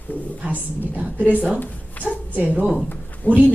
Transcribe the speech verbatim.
봤습니다. 그래서 첫째로 우리는